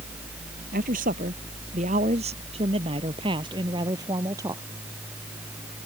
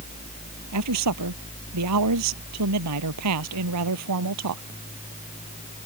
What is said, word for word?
After supper, the hours till midnight are passed in rather formal talk.